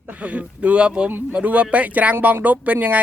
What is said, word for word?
ดูครับผมมาดูว่าเป๊ะจรังบองดบเป็นยังไง